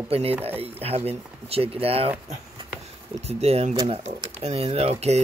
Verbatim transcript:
Open it. I haven't checked it out. But today I'm gonna open it. Okay.